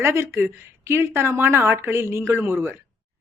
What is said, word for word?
அளவிற்கு கீழ்த்தனமான ஆட்களில் நீங்களும் ஒருவர்.